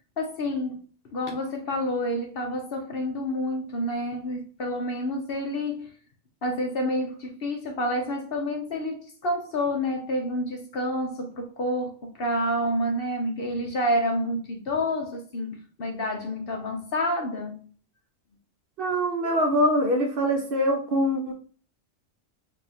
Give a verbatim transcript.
Assim, igual você falou, ele estava sofrendo muito, né, pelo menos ele às vezes é meio difícil falar isso, mas pelo menos ele descansou, né, teve um descanso para o corpo, para a alma, né, amiga. Ele já era muito idoso, assim, uma idade muito avançada? Não, meu avô, ele faleceu com